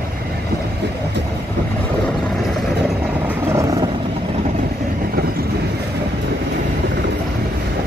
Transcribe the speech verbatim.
(no speech)